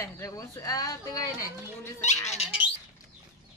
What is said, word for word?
Rồi uống sữa tươi này, mua đi sữa này.